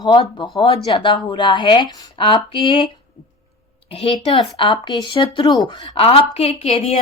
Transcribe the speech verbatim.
बहुत बहुत ज्यादा हो रहा है। आपके हेटर्स, आपके शत्रु आपके कैरियर